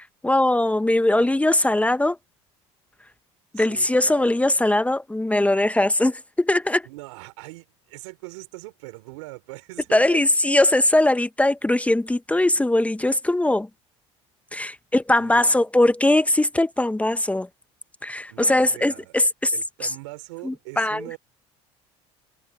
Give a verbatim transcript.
Wow, mi bolillo salado, Sí. delicioso bolillo salado, me lo dejas. No, ay, esa cosa está súper dura, Está parece. delicioso, es saladita y crujientito y su bolillo es como el No, pambazo. ¿Por qué existe el pambazo? O sea, no, es, es, mira, es, el es- es pambazo un es pan. una